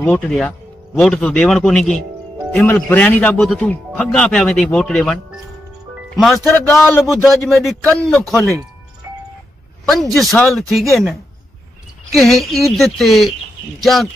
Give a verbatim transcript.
Vote दिया, vote तो देवण को नहीं की। एमल बरयानी दा बुध तू खग्गा पे आवे ते वोट देवण। मास्टर गाल बुध अज मेरी कन्न खोले। पंज साल थी गए न कहीं ईद ते जा